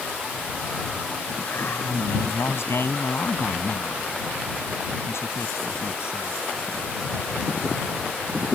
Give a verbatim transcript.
Those days are all gone now. It's a